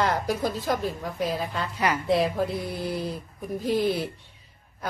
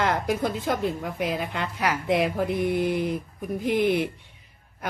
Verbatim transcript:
เป็นคนที่ชอบดื่มกาแฟนะคะแต่พอดีคุณพี่